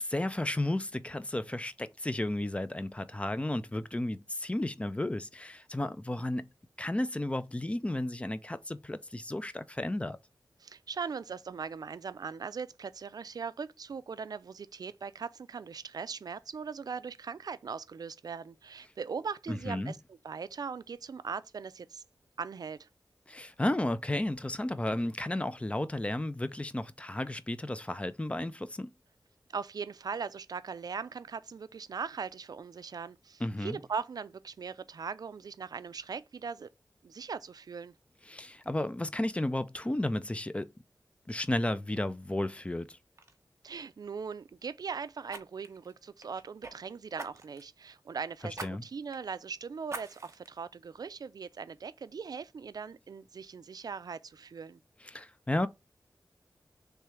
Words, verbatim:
sehr verschmuste Katze versteckt sich irgendwie seit ein paar Tagen und wirkt irgendwie ziemlich nervös. Sag mal, woran kann es denn überhaupt liegen, wenn sich eine Katze plötzlich so stark verändert? Schauen wir uns das doch mal gemeinsam an. Also jetzt plötzlicher Rückzug oder Nervosität bei Katzen kann durch Stress, Schmerzen oder sogar durch Krankheiten ausgelöst werden. Beobachte sie am Mhm. besten weiter und geh zum Arzt, wenn es jetzt anhält. Ah, okay, interessant. Aber ähm, kann denn auch lauter Lärm wirklich noch Tage später das Verhalten beeinflussen? Auf jeden Fall, also starker Lärm kann Katzen wirklich nachhaltig verunsichern. Viele Mhm. brauchen dann wirklich mehrere Tage, um sich nach einem Schreck wieder si- sicher zu fühlen. Aber was kann ich denn überhaupt tun, damit sich äh, schneller wieder wohlfühlt? Nun, gib ihr einfach einen ruhigen Rückzugsort und bedräng sie dann auch nicht. Und eine feste Verstehe. Routine, leise Stimme oder jetzt auch vertraute Gerüche, wie jetzt eine Decke, die helfen ihr dann, in sich in Sicherheit zu fühlen. Ja,